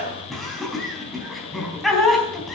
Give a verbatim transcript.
(no speech)